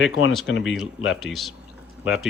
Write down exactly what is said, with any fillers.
Pick one, it's going to be lefties. Lefties.